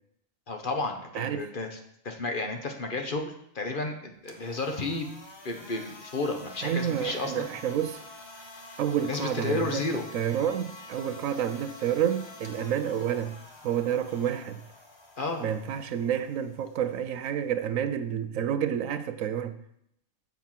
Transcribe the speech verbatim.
هو طبعًا أنت في أنت أنت في م يعني أنت في مجال شغل تقريبًا ال الهزار فيه ب ب بفورة، ما فيش حاجة ما أيوه، فيش أصلًا، إحنا إحنا بُص، أول نسبة قاعدة الerror عندنا في زيرو. الطيران أول قاعدة عندنا في الطيران الأمان أولًا، هو ده رقم واحد. ما آه، ينفعش إن إحنا نفكّر في أي حاجة غير أمان ال الراجل اللي قاعد في الطيارة.